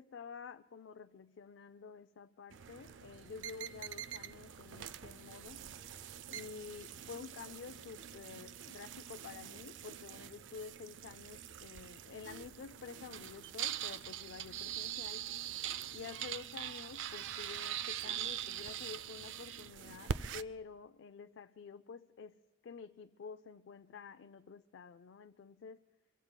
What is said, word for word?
estaba como reflexionando esa parte. Eh, yo llevo ya dos años en este modo y fue un cambio súper drástico para mí, porque bueno, yo estuve seis años eh, en la misma empresa donde yo estoy, pero pues iba yo presencial, y hace dos años pues tuve este cambio y pues gracias a Dios fue una oportunidad, pero el desafío pues es que mi equipo se encuentra en otro estado, ¿no? Entonces